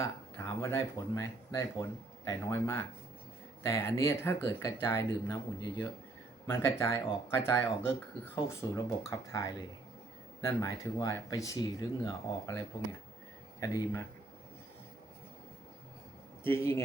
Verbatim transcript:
ถามว่าได้ผลไหมได้ผลแต่น้อยมากแต่อันนี้ถ้าเกิดกระจายดื่มน้ำอุ่นเยอะๆมันกระจายออกกระจายออกก็คือเข้าสู่ระบบขับถ่ายเลยนั่นหมายถึงว่าไปฉี่หรือเหงื่อออกอะไรพวกเนี้ยจะดีมากจริงๆ